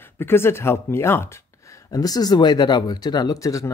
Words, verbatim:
because it helped me out. And this is the way that I worked it. I looked at it and